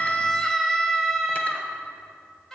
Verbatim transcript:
(no speech)